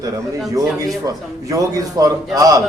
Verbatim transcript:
ਧਰਮ ਨਹੀਂ, ਯੋਗ ਇਜ਼ ਫॉर ਯੋਗ ਇਜ਼ ਫॉर ਆਲ।